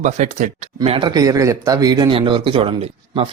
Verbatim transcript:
Buffet set matter clear గా చెప్తా, వీడియోని ఎండ్ వరకు చూడండి. మా